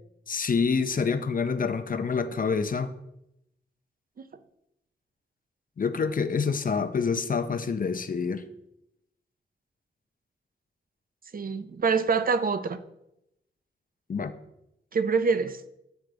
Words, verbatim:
Sí, estaría con ganas de arrancarme la cabeza. Yo creo que eso está, pues está fácil de decidir. Sí, pero espérate, hago otra. Va. ¿Qué prefieres?